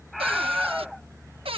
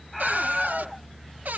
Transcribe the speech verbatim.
(no speech)